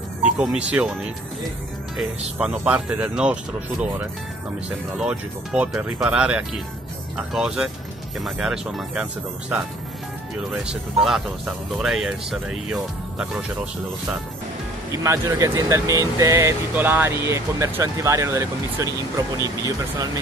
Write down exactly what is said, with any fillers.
di commissioni e fanno parte del nostro sudore, non mi sembra logico, poi per riparare a chi? A cose che magari sono mancanze dello Stato. Io dovrei essere tutelato dallo Stato, non dovrei essere io la Croce Rossa dello Stato. Immagino che aziendalmente titolari e commercianti vari hanno delle commissioni improponibili. Io personalmente